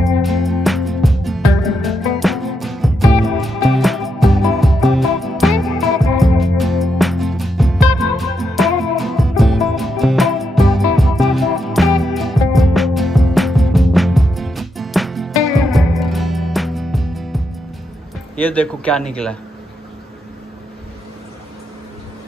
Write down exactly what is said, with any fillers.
ये देखो क्या निकला।